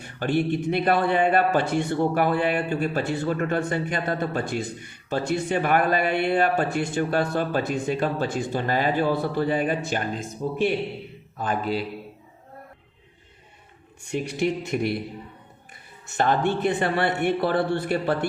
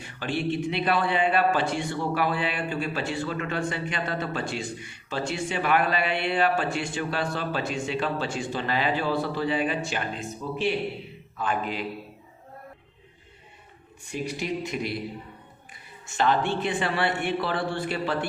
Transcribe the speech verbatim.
और ये कितने का हो जाएगा, पच्चीस को का हो जाएगा, क्योंकि पच्चीस को टोटल संख्या था तो पच्चीस पच्चीस से भाग लगाइएगा, पच्चीस चौका सौ, पच्चीस से कम पच्चीस, तो नया जो औसत हो जाएगा चालीस। ओके, आगे सिक्सटी थ्री, शादी के समय एक औरत उसके पति